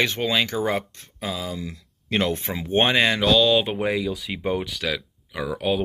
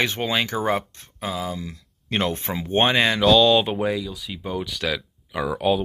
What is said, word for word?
will anchor up, um, you know, from one end all the way. You'll see boats that are all the